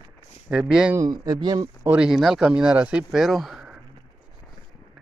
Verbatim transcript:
Es bien, es bien original caminar así, pero